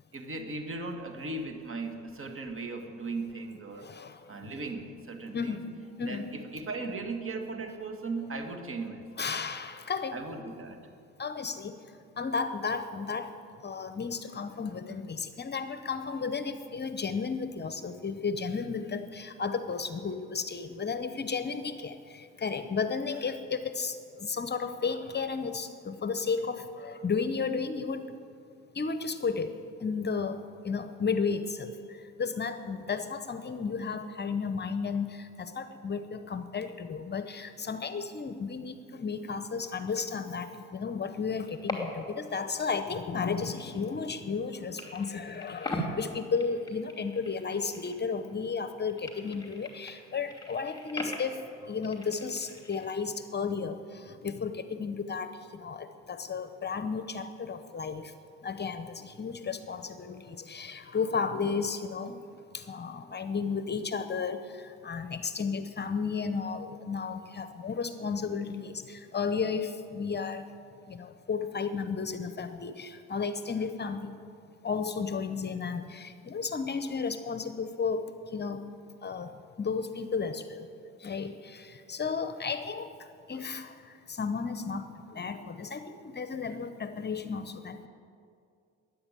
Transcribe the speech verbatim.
If they, if they don't agree with my certain way of doing things or uh, living certain things, Mhm. then if, Mhm. if I really care for that person, I would change myself. I Correct. would do that. Obviously, and that that that uh, needs to come from within, basically, and that would come from within if you're genuine with yourself, if you're genuine with the other person who you were staying with, and if you genuinely care. Correct. But then, like, if if it's some sort of fake care and it's for the sake of doing your doing, you would you would just quit it in the you know midway itself, because not that's not something you have had in your mind, and that's not what you're compelled to do. But sometimes you, we need to make ourselves understand that you know what we are getting into, because that's a, I think marriage is a huge huge responsibility which people you know tend to realize later only after getting into it. But what I think is, if you know this is realized earlier before getting into that, you know it, that's a brand new chapter of life. Again, there's a huge responsibilities, two families, you know uh, binding with each other, and extended family and all. Now you have more responsibilities. Earlier, if we are you know four to five members in a family, now the extended family also joins in, and you know sometimes we are responsible for you know uh, those people as well, right? So I think if someone is not prepared for this, I think there's a level of preparation also that